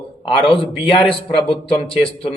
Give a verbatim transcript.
ఆ రోజు బీఆర్ఎస్ ప్రభుత్వం చేస్తున్న